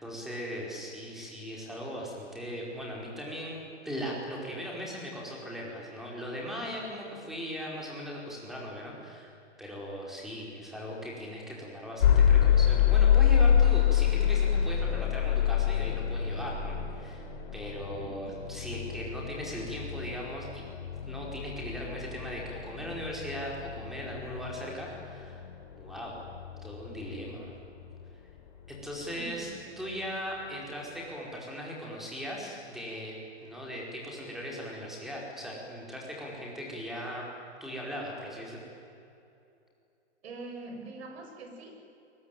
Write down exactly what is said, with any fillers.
Entonces, sí, sí, es algo bastante, bueno, a mí también la, los primeros meses me causó problemas, ¿no? Lo demás ya como que fui ya más o menos acostumbrándome, ¿no? Pero sí, es algo que tienes que tomar bastante precaución. Bueno, puedes llevar tu, si es que tienes tiempo puedes prepararte algo en tu casa y de ahí lo puedes llevar, ¿no? Pero si es que no tienes el tiempo, digamos, y no tienes que lidiar con ese tema de que o comer en la universidad o comer en algún lugar cerca, wow, todo un dilema. Entonces, tú ya entraste con personas que conocías de, ¿no? de tiempos anteriores a la universidad. O sea, entraste con gente que ya tú ya hablabas, por así decirlo. Eh, digamos que sí.